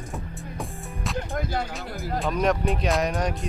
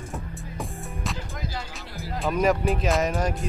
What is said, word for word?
हमने अपनी क्या है ना कि